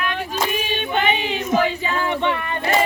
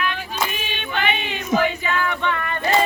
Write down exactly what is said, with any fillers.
जी भाई मोजा बारे